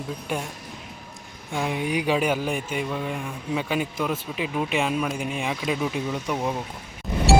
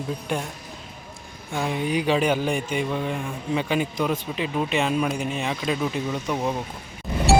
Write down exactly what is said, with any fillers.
ಬಿಟ್ಟೆ. ಈ ಗಾಡಿ ಅಲ್ಲೇ ಐತೆ. ಇವಾಗ ಮೆಕ್ಯಾನಿಕ್ ತೋರಿಸ್ಬಿಟ್ಟು ಡ್ಯೂಟಿ ಆನ್ ಮಾಡಿದ್ದೀನಿ. ಯಾವ ಕಡೆ ಡ್ಯೂಟಿ ಬೀಳುತ್ತೋ ಹೋಗ್ಬೇಕು.